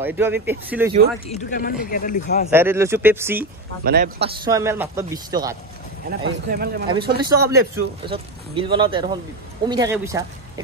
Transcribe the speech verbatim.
এইটো আমি পেপসি লৈছো এইটো কিমান টকা লিখা আছে এৰে লৈছো পেপসি মানে পাঁচশ এম এল মাত্ৰ বিশ টকা এনা পাঁচশ এম এল আমি চল্লিশ টকা বুলি লৈছো তাৰপিছত বিল বনাওতে এখন কমি থাকে পইচা